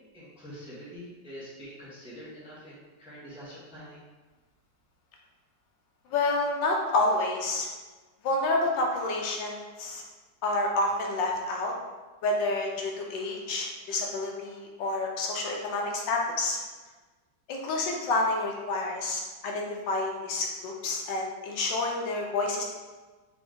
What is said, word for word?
inclusivity is being considered enough in current disaster planning? Well, not always. Vulnerable populations are often left out, whether due to age, disability, or socioeconomic status. Inclusive planning requires identifying these groups and ensuring their voices.